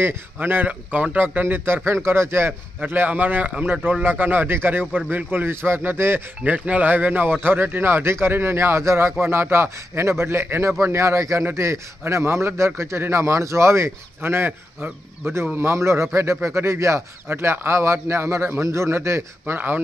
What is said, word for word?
અને કોન્ટ્રાક્ટરની તરફેણ કરે છે એટલે અમારે અમને ટોલ નાકાના અધિકારી ઉપર બિલકુલ વિશ્વાસ નથી. નેશનલ હાઈવેના ઓથોરિટીના અધિકારીને ત્યાં હાજર રાખવાના હતા, એને બદલે એને પણ ત્યાં રાખ્યા નથી. અને મામલતદાર કચેરીના માણસો આવી અને બધું મામલો રફે દફે કરી ગયા એટલે આ વાતને અમારે મંજૂર નથી. પણ